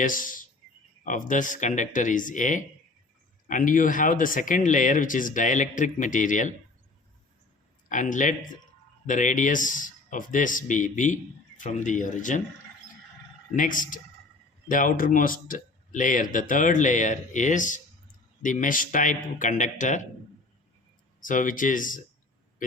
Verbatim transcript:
base of this conductor is A, and you have the second layer which is dielectric material, and let the radius of this be B from the origin. Next, the outermost layer, the third layer, is the mesh type conductor, so which is